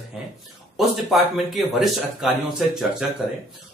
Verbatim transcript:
हैं उस डिपार्टमेंट के वरिष्ठ अधिकारियों से चर्चा करें